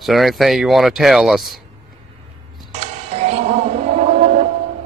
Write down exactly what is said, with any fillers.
Is there anything you want to tell us?